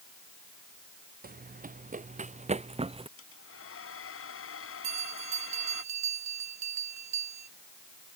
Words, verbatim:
(no speech)